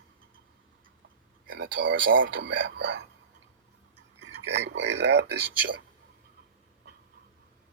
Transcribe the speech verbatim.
in the horizontal map, right? These gateways out this joint.